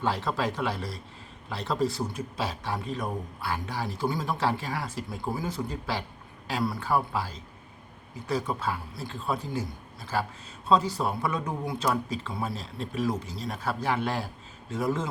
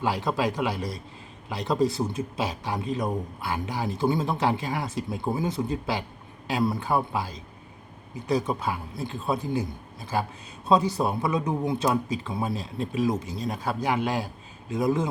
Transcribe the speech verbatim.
ไหลเข้าไปเท่าไหร่เลยไหลเข้าไป ศูนย์จุดแปด ตามที่เราอ่านได้นี่ตรงนี้มันต้องการแค่ห้าสิบไมโครไม่ต้อง ศูนย์จุดแปด แอมป์มันเข้าไปมิเตอร์ก็พังนี่คือข้อที่หนึ่งนะครับข้อที่สองพอเราดูวงจรปิดของมันเนี่ยเนี่ยเป็นลูปอย่างนี้นะครับย่านแรกหรือเราเลื่อน